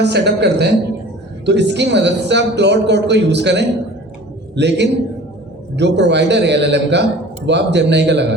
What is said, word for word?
setup करते हैं तो इसकी मदद से आप क्लाउड कोड को यूज़ करें, लेकिन जो प्रोवाइडर है एल एल एम का वो आप जेमिनी का लगा